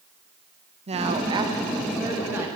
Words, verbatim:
Now, after the third night,